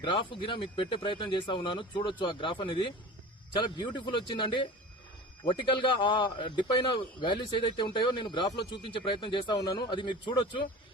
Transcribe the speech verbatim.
Graph గిన మీకు పెట్టే ప్రయత్నం చేస్తా ఉన్నాను. చూడొచ్చు ఆ గ్రాఫ్ అనేది చాలా బ్యూటిఫుల్ వచ్చిందండి. వర్టికల్ గా ఆ డిప్ అయిన వాల్యూస్ ఏదైతే ఉంటాయో నేను గ్రాఫ్ లో చూపించే ప్రయత్నం చేస్తా ఉన్నాను. అది మీరు చూడొచ్చు.